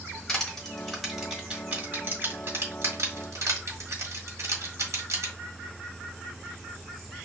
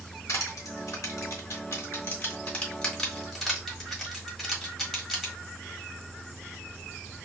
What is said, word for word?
(no speech)